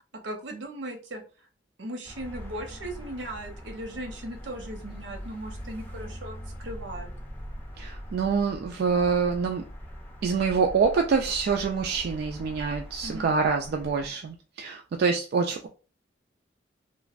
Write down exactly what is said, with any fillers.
А как вы думаете, мужчины больше изменяют или женщины тоже изменяют? Ну, может, они хорошо скрывают? Ну, в ну, из моего опыта всё же мужчины изменяют с Мгм. гораздо больше. Ну, то есть оч